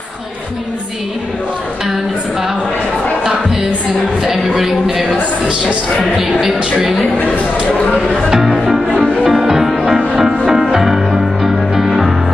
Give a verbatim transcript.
Queen Z, and it's about that person that everybody knows that's just a complete bitch, really.